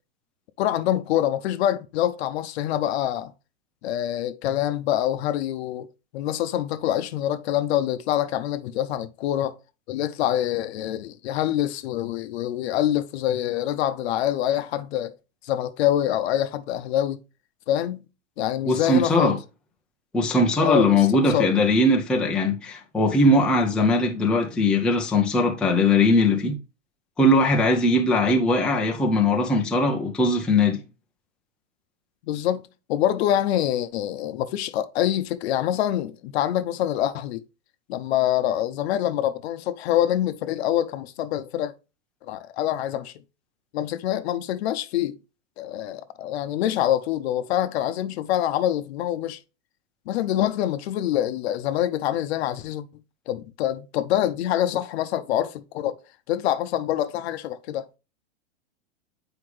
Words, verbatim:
الكورة عندهم كورة، مفيش بقى الجو بتاع مصر هنا بقى. آه كلام بقى وهري و- والناس أصلا بتاكل عيش من ورا الكلام ده، واللي يطلع لك يعمل لك فيديوهات عن الكورة، واللي يطلع ي- ي- يهلس و- و- ويألف زي رضا عبد العال وأي حد زملكاوي أو أي حد أهلاوي. فاهم؟ يعني مش زي هنا خالص. والسمسرة والسمسرة اه اللي موجودة في والسمسار. إداريين الفرق يعني. هو في موقع الزمالك دلوقتي غير السمسرة بتاع الإداريين اللي فيه. كل واحد عايز يجيب لعيب واقع ياخد من وراه سمسرة وطز في النادي. بالظبط. وبرضه يعني مفيش اي فكره. يعني مثلا انت عندك مثلا الاهلي، لما ر- زمان لما رمضان صبحي هو نجم الفريق الاول كان مستقبل الفرقه، قال انا عايز امشي، ما مسكنا ما مسكناش فيه. آه، يعني مش على طول، هو فعلا كان عايز يمشي وفعلا عمل اللي في دماغه ومشي. مثلا دلوقتي لما تشوف ال- ال- الزمالك بيتعامل ازاي مع زيزو، طب طب طب ده دي حاجه صح مثلا في عرف الكوره؟ تطلع مثلا بره تلاقي حاجه شبه كده.